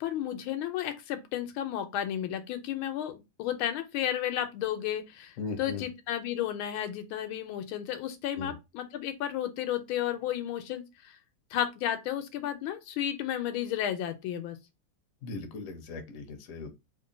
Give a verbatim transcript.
पर मुझे ना वो एक्सेप्टेंस का मौका नहीं मिला क्योंकि मैं वो होता है ना फेयरवेल आप दोगे हुँ, तो हुँ। जितना भी रोना है जितना भी इमोशंस है उस टाइम आप हुँ, मतलब एक बार रोते रोते और वो इमोशंस थक जाते हो उसके बाद ना स्वीट मेमोरीज रह जाती है बस। बिल्कुल एग्ज़ैक्टली ऐसे